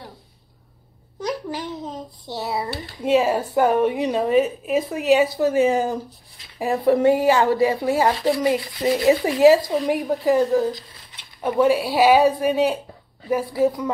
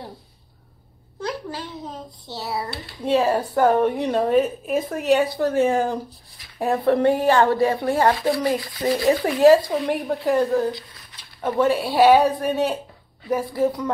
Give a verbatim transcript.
Yeah, so, you know, it, it's a yes for them. And for me, I would definitely have to mix it. It's a yes for me because of, of what it has in it that's good for my